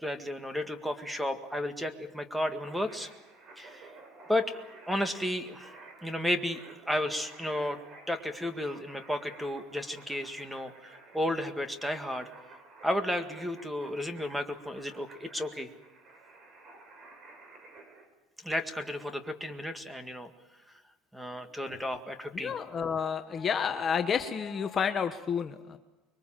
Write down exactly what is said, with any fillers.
to that you know little coffee shop. I will check if my card even works. But honestly, you know, maybe I will, s- you know, tuck a few bills in my pocket too, just in case, you know, old habits die hard. I would like you to resume your microphone. Is it okay? It's okay. Let's continue for the fifteen minutes and, you know, uh, turn it off at You fifteen. know, uh, yeah, I guess you, you find out soon.